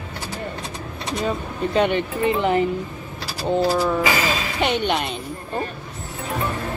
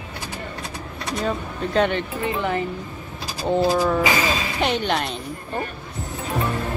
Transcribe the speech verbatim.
Yep, we got a three line or K line. Oh.